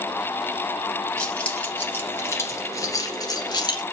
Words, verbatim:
(no speech)